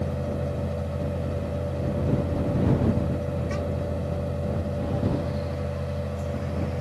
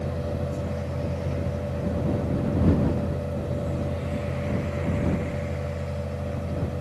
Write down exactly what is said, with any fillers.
(no speech)